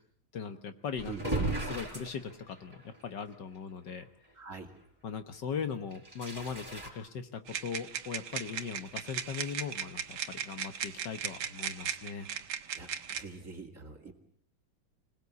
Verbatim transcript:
ってなると、やっぱりなんかそのすごい苦しい時とかともやっぱりあると思うので、はい。まあなんかそういうのも、まあ今まで経験してきたことをやっぱり意味を持たせるためにも、まあなんかやっぱり頑張っていきたいとは思いますね。いや、ぜひぜひ、あの、い